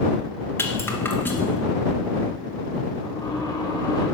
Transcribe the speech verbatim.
(no speech)